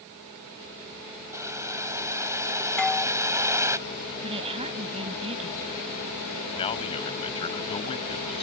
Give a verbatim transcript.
But it hasn't been taken. Now the yoga center could go with you.